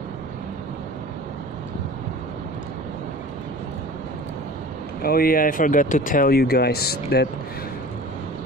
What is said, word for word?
Oh yeah, I forgot to tell you guys that